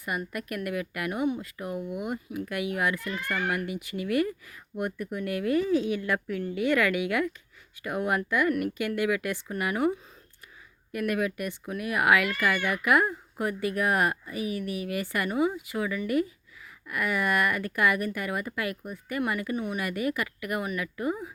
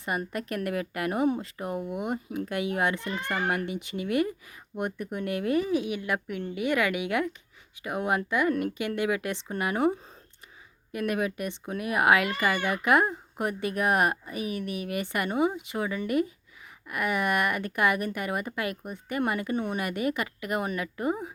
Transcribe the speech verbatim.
అంతా కింద పెట్టాను. స్టవ్ ఇంకా ఈ అరిసెలకు సంబంధించినవి ఒత్తుకునేవి ఇలా పిండి రెడీగా స్టవ్ అంతా కింద పెట్టేసుకున్నాను. కింద పెట్టేసుకుని ఆయిల్ కాగాక కొద్దిగా ఇది వేసాను చూడండి. అది కాగిన తర్వాత పైకి వస్తే మనకు నూనె అది కరెక్ట్గా ఉన్నట్టు